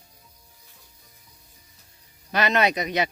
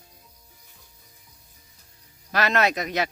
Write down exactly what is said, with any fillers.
มาหน่อยก็อยาก